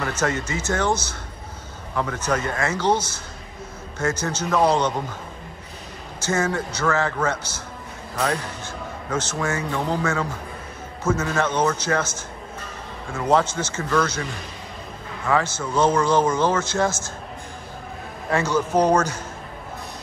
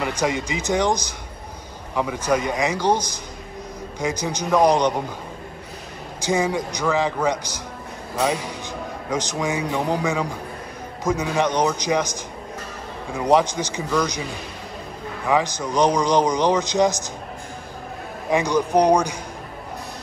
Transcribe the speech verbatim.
I'm gonna tell you details. I'm gonna tell you angles. Pay attention to all of them. ten drag reps, right? No swing, no momentum. Putting it in that lower chest. And then watch this conversion. All right, so lower, lower, lower chest. Angle it forward.